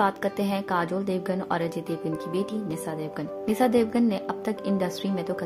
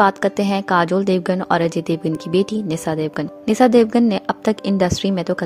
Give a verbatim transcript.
बात करते हैं काजोल देवगन और अजय देवगन की बेटी निशा देवगन। निशा देवगन ने अब तक इंडस्ट्री में तो